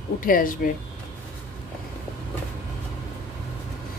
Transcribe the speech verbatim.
উঠে আসবে।